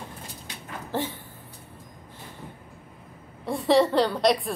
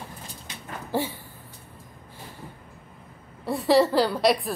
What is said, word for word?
Max is